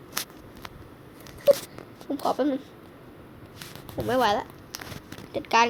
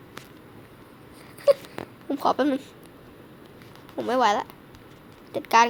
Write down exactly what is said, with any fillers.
ผมขอแป๊บนึงผมไม่ไหวแล้วจัดการ